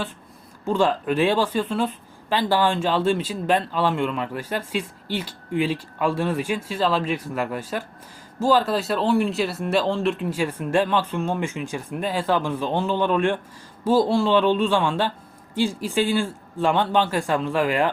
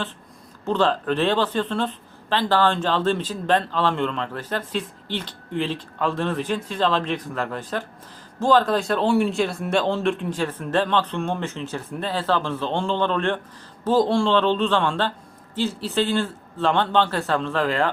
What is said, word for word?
Burada ödeye basıyorsunuz. Ben daha önce aldığım için ben alamıyorum arkadaşlar. Siz ilk üyelik aldığınız için siz alabileceksiniz arkadaşlar. Bu arkadaşlar on gün içerisinde, on dört gün içerisinde, maksimum on beş gün içerisinde hesabınızda on dolar oluyor. Bu on dolar olduğu zaman da istediğiniz zaman banka hesabınıza veya